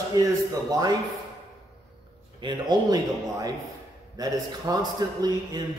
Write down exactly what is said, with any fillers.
is the life, and only the life, that is constantly in